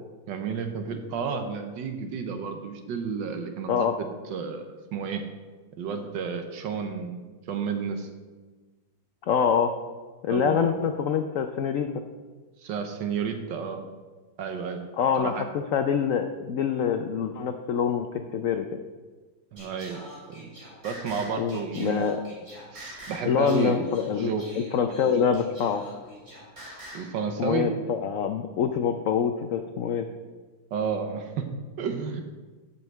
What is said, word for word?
جميل خفيف، اه لا دي جديدة برضو، مش دي اللي كانت اه صاحبة آه، اسمه ايه، الواد آه، شون شون ميدنس. اه اه اللي هي او غنت اغنيه سينيريتا. س- سينيوريتا، اه ايوه ايوه اه انا صح. حاسسها دي ال... دي ال... نفس لون كيتي بيري كده. ايوه بسمع برضو مم. ب- بحب اللي هو قوي الفر... جو. الفرنساوي ده بسمعه. اسمه ايه الفرنساوي. بتاع اوتي بوكاوتي ده اسمه ايه؟ اه